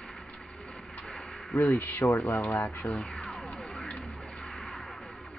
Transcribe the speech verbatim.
Really short level, actually.